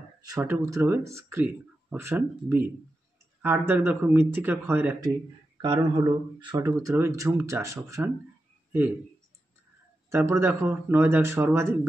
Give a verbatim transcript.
সঠিক উত্তর হবে স্ক্রিপ্ট, অপশান বি। আট দাগ দেখো মৃত্তিকা ক্ষয়ের একটি কারণ হলো, সঠিক উত্তর হবে ঝুম চাষ, অপশান এ। তারপরে দেখো নয় দাগ সর্বাধিক